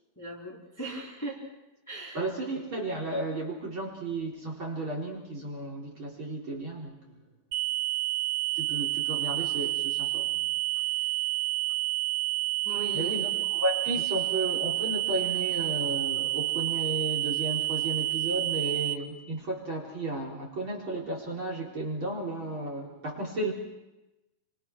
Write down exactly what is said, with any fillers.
j'avoue. Bah, la série est très bien. Là, il y a beaucoup de gens qui, qui sont fans de l'anime qui ont dit que la série était bien, donc euh, tu peux, tu peux regarder, c'est c'est sympa. Mais oui, Oui, donc One Piece, on peut, on peut ne pas aimer euh, au premier, deuxième, troisième épisode, mais une fois que tu as appris à, à connaître les personnages et que tu es dedans, là. Par contre, c'est